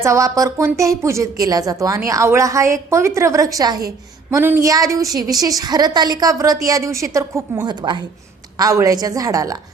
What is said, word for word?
चा वापर कोणत्याही पूजेत केला जातो आणि आवळा हा एक पवित्र वृक्ष आहे, म्हणून या दिवशी विशेष हरतालिका व्रत या दिवशी तर खूप महत्त्व आहे आवळ्याच्या झाडाला.